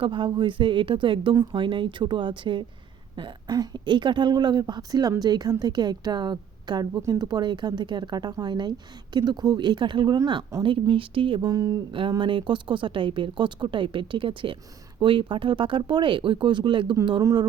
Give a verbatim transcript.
পাক্কা ভাব হয়েছে, এটা তো একদম হয় নাই, ছোট আছে। এই কাঁঠালগুলো আমি ভাবছিলাম যে এখান থেকে একটা কাটবো, কিন্তু পরে এখান থেকে আর কাটা হয় নাই। কিন্তু খুব এই কাঁঠালগুলো না অনেক মিষ্টি এবং মানে কচকচা টাইপের, কচকো টাইপের, ঠিক আছে। ওই কাঁঠাল পাকার পরে ওই কোষগুলো একদম নরম নরম